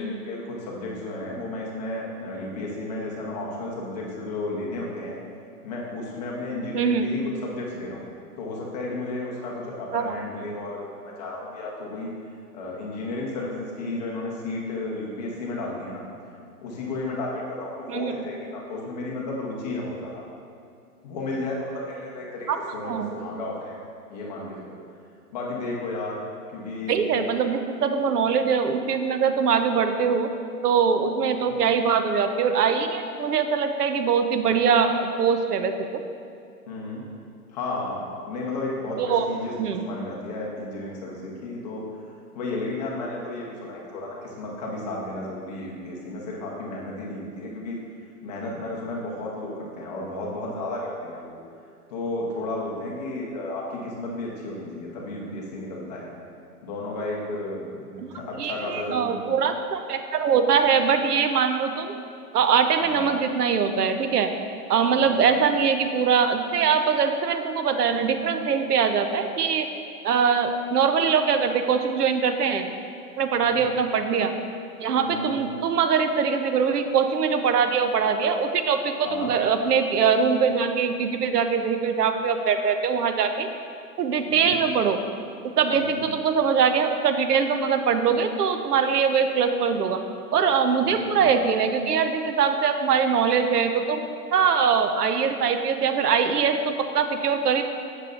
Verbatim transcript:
के कुछ सब्जेक्ट्स जो हैं वो मैं इसमें यूपीएससी में जैसे हमें ऑप्शनल सब्जेक्ट्स जो लेने होते हैं, मैं उसमें अपने हुँ, इंजीनियरिंग हुँ। के ही कुछ सब्जेक्ट्स ले रहा हूँ। तो हो सकता है कि मुझे उसका कुछ हाँ, अपर हाँ। हैंड मिले और मैं चाह रहा हूँ कि या तो वही अ, इंजीनियरिंग सर्विसेज़ की ही जो इन्होंने सीट यूपीएससी में डालती है ना, उसी को ही मैं टारगेट कर रहा हूँ, अगर हुँ, वो हुँ। मिल जाएगी ना तो उसमें मेरी मतलब रुचि है बहुत ज़्यादा। वो मिल जाए तो मतलब कह लेते हैं एक तरीके से सोने अच्छा। पे सुहागा हो जाएगा, ये मान के चलो। बाकी देखो यार सही क्योंकि है, मतलब जितना तुमको नॉलेज है उस चीज़ में अगर तुम आगे बढ़ते हो, तो उसमें तो क्या ही बात हो जाती है। और आईएएस मुझे ऐसा लगता है कि बहुत ही बढ़िया पोस्ट है वैसे तो। हुँ, हुँ। हाँ, नहीं मतलब एक बहुत तो प्रेस्टीजियस पोस्ट हुँ। मानी जाती है इंजीनियरिंग सर्विसेज़ की, तो वही है। लेकिन यार मैंने तो ये भी सुना है कि थोड़ा ना किस्मत का भी साथ देना ज़रूरी है यूपीएससी में, सिर्फ़ आपकी मेहनत ही नहीं होती है, क्योंकि मेहनत मैंने सुना है बहुत लोग करते हैं और बहुत-बहुत ज़्यादा करते हैं लोग। तो थोड़ा बोलते हैं कि अ, आपकी किस्मत भी अच्छी होनी चाहिए तभी यूपीएससी निकलता है। दोनों का एक हाँ, अ, ये अच्छा खासा अ, जो थोड़ा-सा फैक्टर होता है, बट ये मान लो तुम अ, आटे में नमक जितना ही होता है, ठीक है? अ, मतलब ऐसा नहीं है कि पूरा जैसे आप अगर जैसे मैंने तुमको बताया ना, डिफरेंस यहीं पे आ जाता है कि अ, नॉर्मली लोग क्या करते हैं, कोचिंग ज्वाइन करते हैं, उन्हें पढ़ा दिया उतना पढ़ लिया। यहाँ पे हुँ, तुम तुम अगर इस तरीके से करोगे कि कोचिंग में जो पढ़ा दिया वो पढ़ा दिया, उसी टॉपिक को तुम हाँ, घर अपने अ, रूम पे जाके, पीजी पे जाके, कहीं पे जहाँ पे भी आप सेट रहते हो वहां जाके तो डिटेल में पढ़ो। उसका बेसिक तो तुमको समझ आ गया, उसका डिटेल तुम अगर पढ़ लोगे तो तुम्हारे लिए वो एक प्लस पॉइंट होगा। और अ, मुझे पूरा यकीन है, क्योंकि यार जिस हिसाब से अब तुम्हारी नॉलेज है तो तुम पक्का आईएएस आईपीएस या फिर आईईएस तो पक्का सिक्योर कर ही